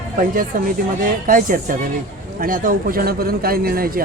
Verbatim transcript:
पंचायत समितीमध्ये काय चर्चा झाली आणि आता उपोषणापर्यंत काय निर्णयाची